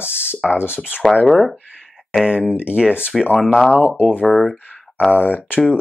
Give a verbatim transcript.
as a subscriber. And yes, we are now over uh, two